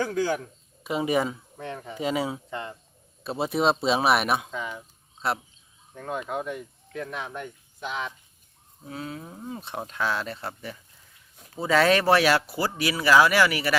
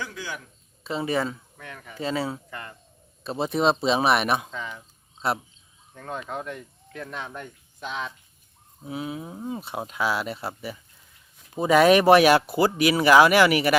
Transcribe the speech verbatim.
ครึ่งเดือนครึ่งเดือนแม่นครับเทื่อนึงครับก็บ่ถือว่าเปลืองหลายเนาะครับครับอย่างน้อยเขาได้เปลี่ยนน้ำได้สะอาดอืมเขาทาได้ครับเด้อผู้ใดบ่อยากขุดดินก็เอาแนวนี้ก็ได้